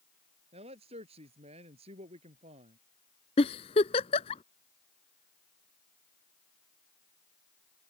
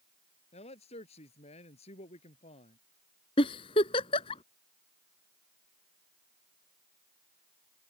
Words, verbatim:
Now let's search these men and see what we can find.